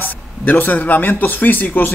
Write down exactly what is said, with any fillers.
de los entrenamientos físicos